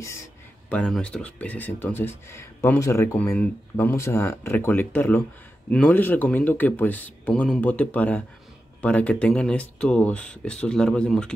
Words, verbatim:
para nuestros peces. Entonces vamos a recomend vamos a recolectarlo. No les recomiendo que pues pongan un bote para, para que tengan estos, estos larvas de mosquito